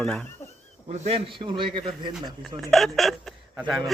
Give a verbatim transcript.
না বলে দেন শিমুল ভাইকে এটা দেন না পিছনে আচ্ছা